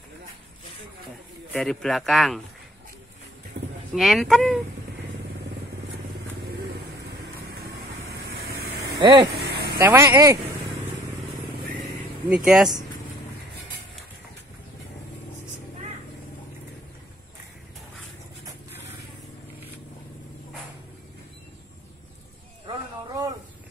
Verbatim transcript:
Dari belakang. Ngenten. Eh, cewek, eh. Ini guys.